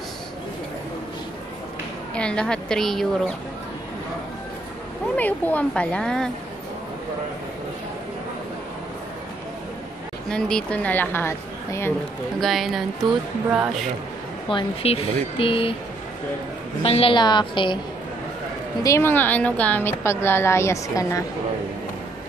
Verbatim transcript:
Yan, lahat three euro. Ay, may upuan pala. Nandito na lahat. Ayan, gaya ng toothbrush, one fifty. Panlalaki. Hindi mga ano gamit paglalayas ka na.